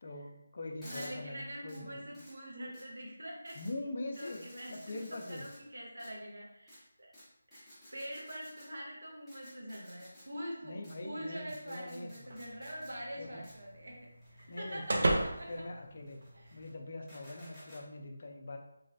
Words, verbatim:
तो कोई नहीं, थोड़ा-सा लेकिन मैंने अगर मुँह में से फूल झड़ते दिख रहे हैं मुँह में से तो या इमेजिन पेड़ तो पर से? करो कि कैसा लगेगा। पेड़ पर तुम्हारे तो मुँह में से झड़ रहा है। फूल फू नहीं भाई, फूल जो मैं है अकेला तुम्हारे नहीं मुँह में से झड़ रहा है और बारिश देखो, बात कर रहे हैं। नहीं, नहीं, फिर मैं अकेले मुझे जब भी हँसना होगा ना, मैं पूरा अपने दिल का एक बार